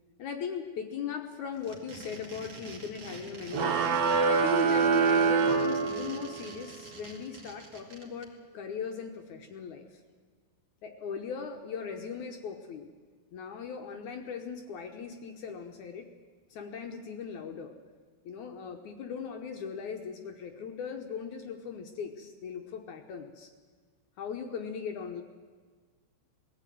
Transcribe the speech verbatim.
And I think picking up from what you said about the internet having a mental health, I think that we are more serious when we start talking about careers and professional life. Like earlier, your resume spoke for you. Now your online presence quietly speaks alongside it. Sometimes it's even louder. You know, uh, people don't always realize this, but recruiters don't just look for mistakes; they look for patterns. How you communicate on